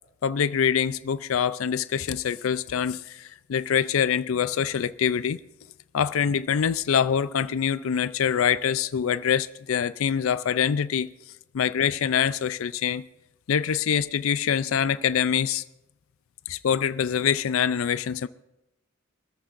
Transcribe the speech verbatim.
Public readings, bookshops, and discussion circles turned literature into a social activity. After independence, Lahore continued to nurture writers who addressed the themes of identity, migration, and social change. Literacy institutions and academies supported preservation and innovation.